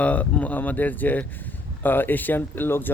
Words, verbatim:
আমাদের যে এশিয়ান লোকজন